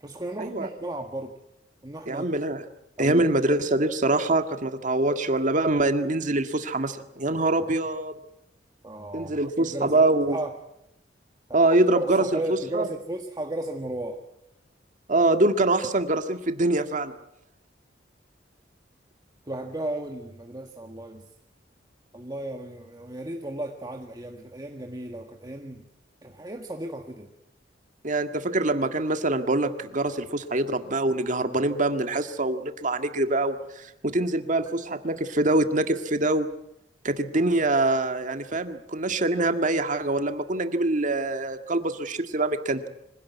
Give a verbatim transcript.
بس كنا نروح ايوه نلعب برضه، ان يا احنا. عم لا، ايام المدرسه دي بصراحه كانت ما تتعوضش. ولا بقى اما ننزل الفسحه مثلا، يا نهار ابيض. تنزل اه الفسحه جرس بقى و... الفسحه. اه يضرب جرس جرس جرس الفسحه. الفسحه وجرس المروح. اه دول كانوا احسن جرسين في الدنيا فعلا. كنت بحبها قوي المدرسه والله. بس الله يا يا ريت والله تعادل الايام دي، كانت ايام جميله وكانت ايام، كانت ايام صديقه كده. يعني انت فاكر لما كان مثلا بقول لك جرس الفسحه يضرب بقى ونيجي هربانين بقى من الحصه ونطلع نجري بقى و... وتنزل بقى الفسحه تناكف في ده وتناكف في ده و... كانت الدنيا يعني فاهم، كناش شايلين هم اي حاجه. ولا لما كنا نجيب ال- الكلبس والشيبسي بقى من الكلب.